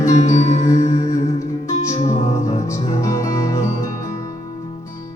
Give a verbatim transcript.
çoğalacak.